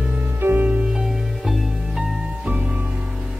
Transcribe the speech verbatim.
(no speech)